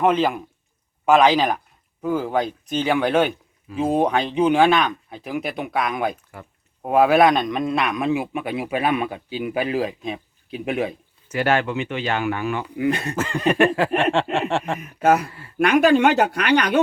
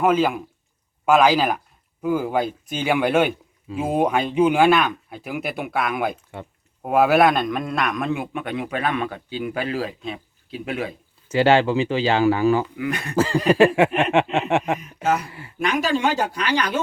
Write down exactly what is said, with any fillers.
เฮาเลี้ยงปลาไหลนี่แหละคือไว้สี่เหลี่ยมไว้เลยอยู่ให้อยู่เหนือน้ำให้ถึงแต่ตรงกลางไว้ครับเพราะว่าเวลานั้นมันน้ำมันยุบมันก็ยุบไปน้ำมันก็กินไปเรื่อยแหบกินไปเรื่อยเสียดายบ่มีตัวอย่างหนังเนาะหนังตัวนี้มาจากหายากอยู่